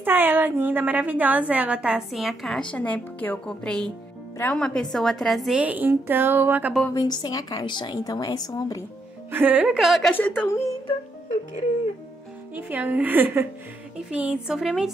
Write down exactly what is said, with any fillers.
Tá ela linda, maravilhosa. Ela tá sem a caixa, né? Porque eu comprei pra uma pessoa trazer, então acabou vindo sem a caixa. Então é só abrir. Aquela caixa é tão linda. Eu queria. Enfim, enfim, sofrimento